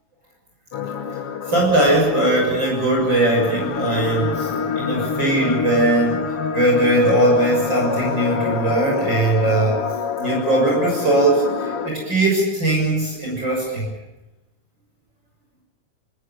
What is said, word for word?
Sometimes, but in a good way, I think I am in a field when where there is always something new to learn and a new problem to solve. It keeps things interesting.